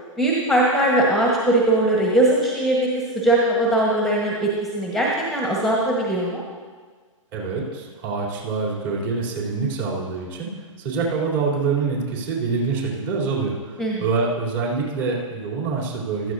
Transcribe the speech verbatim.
Büyük parklar ve ağaç koridorları yazın şehirdeki sıcak hava dalgalarının etkisini gerçekten azaltabiliyor mu? Evet, ağaçlar gölge ve serinlik sağladığı için sıcak hava dalgalarının etkisi belirgin şekilde azalıyor. Hı hı. Ö- Özellikle yoğun ağaçlı bölgelerde